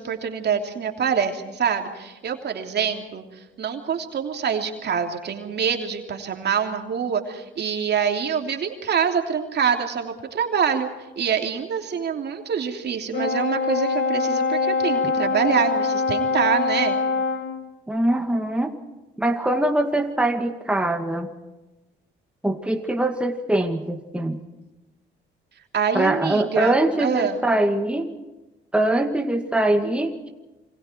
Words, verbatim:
oportunidades que me aparecem, sabe? Eu, por exemplo, não costumo sair de casa, eu tenho medo de passar mal na rua e aí eu vivo em casa, trancada, só vou pro trabalho. E ainda assim é muito difícil, mas é uma coisa que eu preciso porque eu tenho que trabalhar, me sustentar, né? Uhum. Mas quando você sai de casa, o que que você sente, assim? Aí, Pra, an- amiga, antes de ah, sair, antes de sair